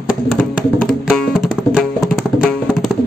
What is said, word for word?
(no speech)